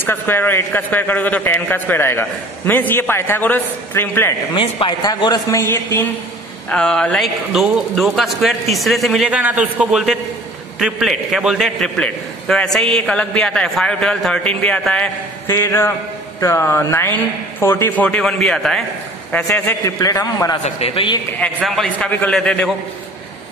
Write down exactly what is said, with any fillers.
का स्क्वायर और एट का स्क्वायर करोगे तो टेन का स्क्वायर आएगा। मीन्स ये पाइथागोरस ट्रिपलेट, मीन्स पाइथागोरस में ये तीन लाइक like, दो दो का स्क्वायर तीसरे से मिलेगा ना तो उसको बोलते ट्रिपलेट। क्या बोलते हैं? ट्रिपलेट। तो ऐसा ही एक अलग भी आता है, फाइव ट्वेल्व थर्टीन भी आता है, फिर नाइन फोर्टी फोर्टी वन भी आता है। ऐसे ऐसे ट्रिपलेट हम बना सकते हैं। तो ये एग्जाम्पल इसका भी कर लेते हैं। देखो